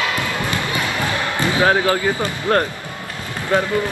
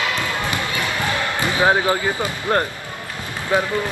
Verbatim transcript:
You try to go get some. Look, better move.